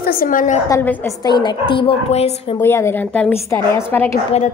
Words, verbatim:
Esta semana tal vez esté inactivo, pues me voy a adelantar mis tareas para que pueda